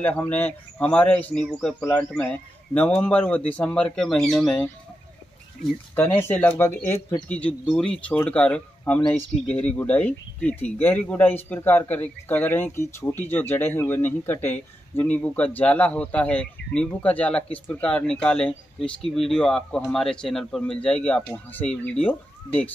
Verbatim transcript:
हमने हमारे इस नींबू के प्लांट में नवंबर व दिसंबर के महीने में तने से लगभग एक फीट की जो दूरी छोड़कर हमने इसकी गहरी गुड़ाई की थी। गहरी गुड़ाई इस प्रकार करें कि छोटी जो जड़ें हैं वे नहीं कटे। जो नींबू का जाला होता है, नींबू का जाला किस प्रकार निकालें तो इसकी वीडियो आपको हमारे चैनल पर मिल जाएगी, आप वहां से ये वीडियो देख सकते हैं।